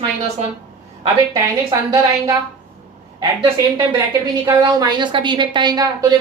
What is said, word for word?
Minus one. अब एक tan x अंदर आएगा, at the same time bracket भी निकल रहा हूं, माइनस का भी इफेक्ट आएगा, तो